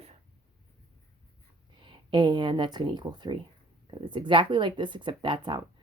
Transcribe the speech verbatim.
And that's going to equal three. Because it's exactly like this, except that's out.